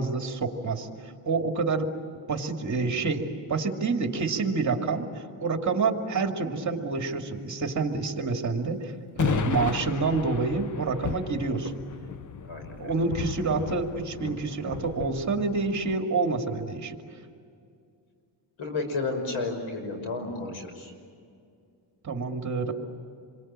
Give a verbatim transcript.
da sokmaz. O o kadar basit e, şey, basit değil de kesin bir rakam. O rakama her türlü sen ulaşıyorsun. İstesen de istemesen de maaşından dolayı o rakama giriyorsun. Aynen. Onun küsuratı, üç bin küsuratı olsa ne değişir, olmasa ne değişir? Dur bekle, ben bir çay alıp geliyorum, tamam mı? Konuşuruz. Tamamdır.